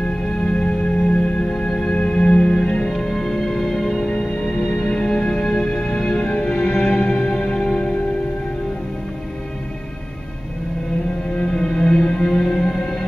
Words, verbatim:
(no speech)